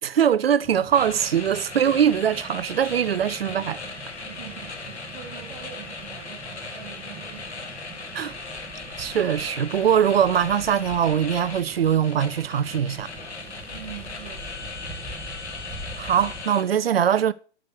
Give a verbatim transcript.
对，我真的挺好奇的，所以我一直在尝试，但是一直在失败。确实，不过如果马上夏天的话，我应该会去游泳馆去尝试一下。好，那我们今天先聊到这。